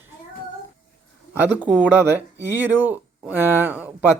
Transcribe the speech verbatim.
അത് കൂടാതെ ഈ ഒരു പച്ച